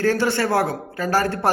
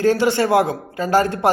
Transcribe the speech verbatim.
വീരേന്ദ്ര സെവാഗും രണ്ടായിരത്തി